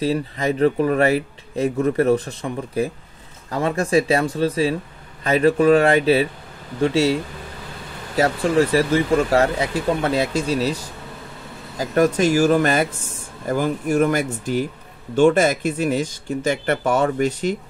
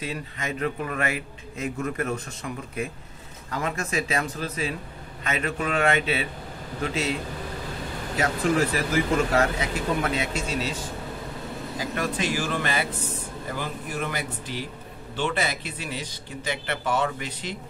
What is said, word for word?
তিন হাইড্রোক্লোরাইড এই গ্রুপের ঔষধ সম্পর্কে। আমার কাছে ট্যামসিলোসিন হাইড্রোক্লোরাইডের দুটি ক্যাপসুল রয়েছে, দুই প্রকার, একই কোম্পানি একই জিনিস। একটা হচ্ছে ইউরোম্যাক্স এবং ইউরোম্যাক্স ডি, দুটো একই জিনিস কিন্তু একটা পাওয়ার বেশি